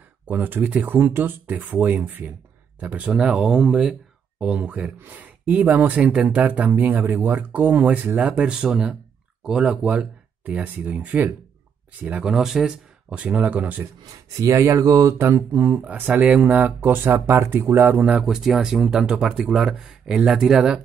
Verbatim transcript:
Cuando estuviste juntos te fue infiel. Esta persona, o hombre o mujer. Y vamos a intentar también averiguar cómo es la persona con la cual te ha sido infiel. Si la conoces o si no la conoces. Si hay algo tan, sale una cosa particular, una cuestión así un tanto particular en la tirada,